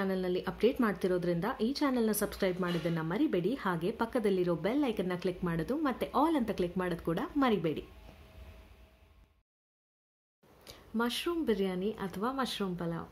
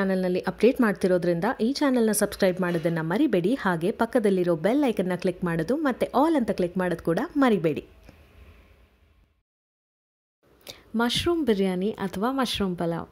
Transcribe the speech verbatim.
ಚಾನೆಲ್ನಲ್ಲಿ ಅಪ್ಡೇಟ್ ಮಾಡ್ತಿರೋದ್ರಿಂದ ಈ ಚಾನೆಲ್ನ ಸಬ್ಸ್ಕ್ರೈಬ್ ಮಾಡೋದನ್ನ ಮರಿಬೇಡಿ. ಹಾಗೆ ಪಕ್ಕದಲ್ಲಿರೋ ಬೆಲ್ ಐಕನ್ನ ಕ್ಲಿಕ್ ಮಾಡೋದು ಮತ್ತೆ ಆಲ್ ಅಂತ ಕ್ಲಿಕ್ ಮಾಡೋದು ಕೂಡ ಮರಿಬೇಡಿ. ಮಶ್ರೂಮ್ ಬಿರಿಯಾನಿ ಅಥವಾ ಮಶ್ರೂಮ್ ಪಲಾವ್